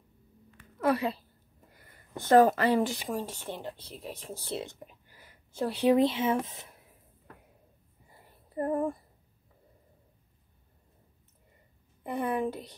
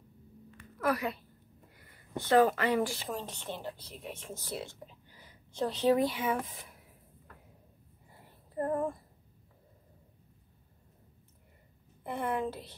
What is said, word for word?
Okay, so I am just going to stand up so you guys can see this better. So here we have, go, and